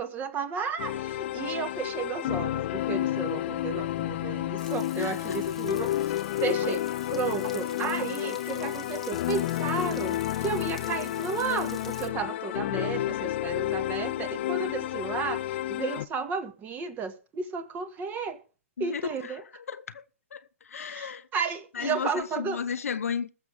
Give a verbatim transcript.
Eu já tava... E eu fechei meus olhos, porque eu disse, eu não vou ver não. Isso, eu aqui de cima, fechei. Pronto. Aí, o que que aconteceu? Pensaram que eu ia cair pro lado, porque eu tava toda aberta, assim, as pernas abertas. E quando eu desci lá, veio um salva-vidas me socorrer. Entendeu? Aí, Mas e eu você, falo, tipo, quando... você chegou em